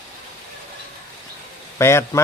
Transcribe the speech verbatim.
แปดมา